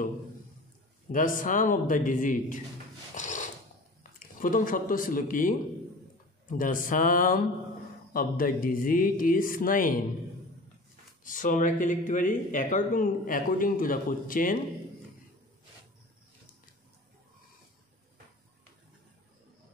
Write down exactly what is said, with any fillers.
the sum of the digit প্রথম শর্ত ছিল কি the sum of the digit is nine so আমরা কি লিখতে পারি according according to the question